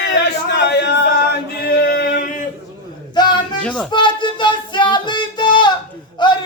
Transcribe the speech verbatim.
Janspati da